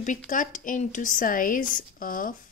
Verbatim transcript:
be cut into size of